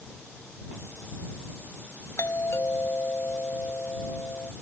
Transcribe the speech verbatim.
(no speech)